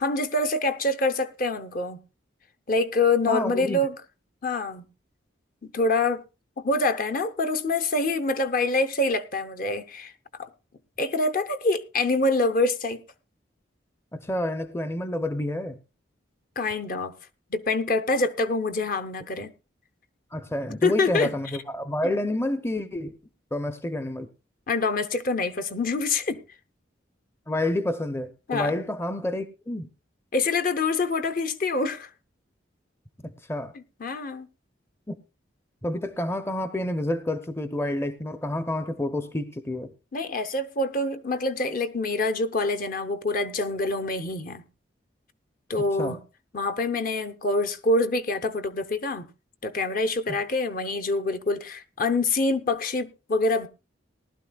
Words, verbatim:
हम जिस तरह से कैप्चर कर सकते हैं उनको, लाइक हाँ वो नॉर्मली भी है। लोग, हाँ, थोड़ा हो जाता है ना, पर उसमें सही मतलब वाइल्ड लाइफ सही लगता है मुझे। एक रहता है ना कि एनिमल लवर्स टाइप, अच्छा यानी तू एनिमल लवर भी है। काइंड ऑफ डिपेंड करता है जब तक वो मुझे हार्म ना करे। अच्छा है तो वही कह रहा था मुझे, वाइल्ड एनिमल की डोमेस्टिक एनिमल। और डोमेस्टिक तो नहीं पसंद है मुझे। वाइल्ड ही पसंद है तो हाँ, वाइल्ड तो हार्म करेगी। इसीलिए तो दूर से फोटो खींचती हूँ। अच्छा हाँ, तो अभी तक कहाँ कहाँ पे इन्हें विजिट कर चुकी है तू वाइल्ड लाइफ में, और कहाँ कहाँ के फोटोज खींच चुकी है। नहीं ऐसे फोटो, मतलब लाइक मेरा जो कॉलेज है ना वो पूरा जंगलों में ही है, तो अच्छा। वहां पे मैंने कोर्स कोर्स भी किया था फोटोग्राफी का। तो कैमरा इशू करा के वहीं जो बिल्कुल अनसीन पक्षी वगैरह